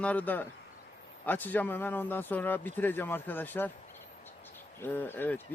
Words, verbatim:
Bunları da açacağım hemen, ondan sonra bitireceğim arkadaşlar. Ee, evet.